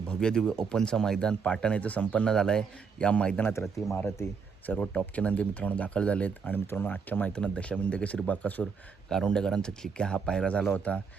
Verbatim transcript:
भव्य दिव्य ओपनचं मैदान पाटण येथे संपन्न झालं आहे. या मैदानात रती महारथी सर्व टॉपचे नंदी मित्रांनो दाखल झालेत. आणि मित्रांनो आजच्या मैदानात दशाविंध्य केसरी बकासूर कारुंडेकरांचा चिक्या हा पायरा झाला होता.